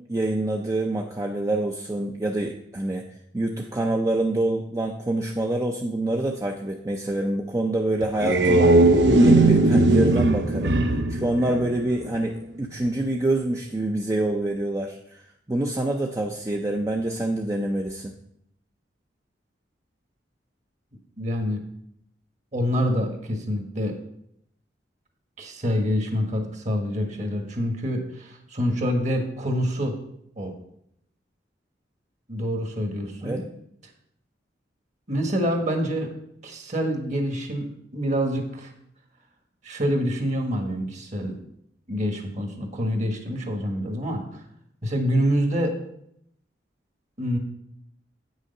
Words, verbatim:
yayınladığı makaleler olsun ya da hani YouTube kanallarında olan konuşmalar olsun, bunları da takip etmeyi severim. Bu konuda böyle hayatıma yeni bir pencereden bakarım. Çünkü onlar böyle bir hani üçüncü bir gözmüş gibi bize yol veriyorlar. Bunu sana da tavsiye ederim. Bence sen de denemelisin. Yani onlar da kesinlikle kişisel gelişime katkı sağlayacak şeyler. Çünkü sonuç olarak hep konusu o. Doğru söylüyorsun. Evet. Mesela bence kişisel gelişim birazcık şöyle bir düşüncem var benim kişisel gelişim konusunda. Konuyu değiştirmiş olacağım biraz ama mesela günümüzde